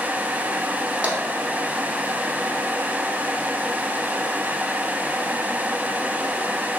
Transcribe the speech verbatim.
(no speech)